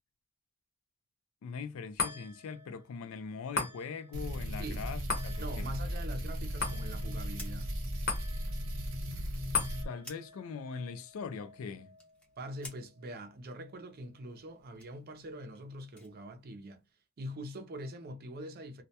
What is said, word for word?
Una diferencia esencial, pero como en el modo de juego, en las Sí, gráficas, ¿o no, qué? más allá de las gráficas, como en la jugabilidad. Tal vez como en la historia, ¿o qué? Parce, pues vea, yo recuerdo que incluso había un parcero de nosotros que jugaba Tibia y justo por ese motivo de esa diferencia